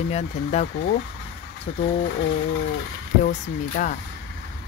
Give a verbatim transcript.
면 된다고 저도 어, 배웠습니다.